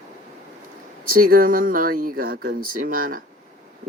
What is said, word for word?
지금은 너희가 근심하나